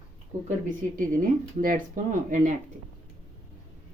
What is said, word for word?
Cooker ಬಿಸಿ ಇಟ್ಟಿದ್ದೀನಿ. ಒಂದು ಎರಡು ಸ್ಪೂನು ಎಣ್ಣೆ ಹಾಕ್ತೀನಿ.